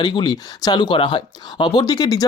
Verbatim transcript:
গাড়িগুলি চালু করা হয়। অপরদিকে